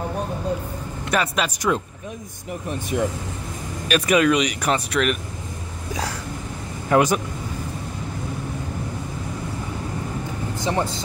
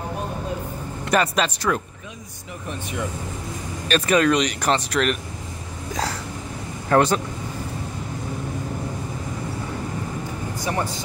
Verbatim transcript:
That's that's true. I feel like this is snow cone syrup. It's gonna be really concentrated. How is it? Somewhat.